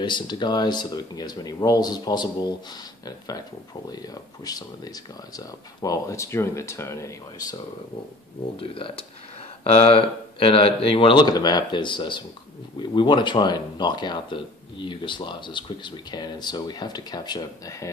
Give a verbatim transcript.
into guys so that we can get as many rolls as possible, and in fact we'll probably uh, push some of these guys up. Well, it's during the turn anyway, so we'll we'll do that. Uh, and uh, you want to look at the map. There's uh, some. We, we want to try and knock out the Yugoslavs as quick as we can, and so we have to capture a hand.